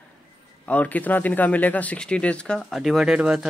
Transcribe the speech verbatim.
और कितना दिन का मिलेगा, सिक्सटी डेज का, डिवाइडेड बाय